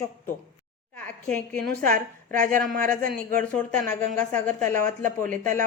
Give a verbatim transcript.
शकतो. आख्यायिकेनुसार राजाराम महाराजांनी गड सोडताना गंगासागर तलावात लपवले. तलाव